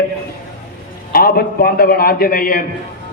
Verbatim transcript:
Aapath பாந்தவன் Anjaneyar